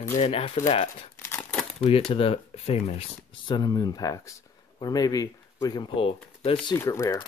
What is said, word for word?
And then after that, we get to the famous Sun and Moon packs, where maybe we can pull the secret rare